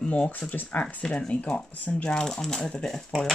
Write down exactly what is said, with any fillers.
more because I've just accidentally got some gel on the other bit of foil.